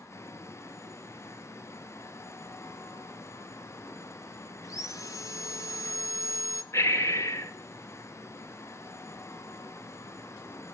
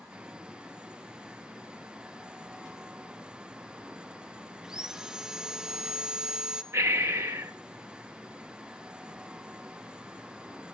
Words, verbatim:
(no speech)